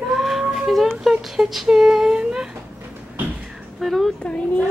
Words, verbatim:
Here's the kitchen. Little dining.